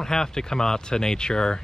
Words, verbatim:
have to come out to nature